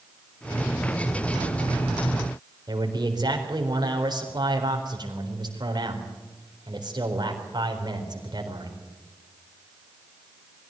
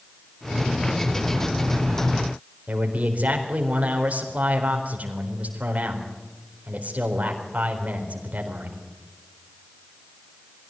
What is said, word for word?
There would be exactly one hour's supply of oxygen when he was thrown out, and it still lacked five minutes of the deadline.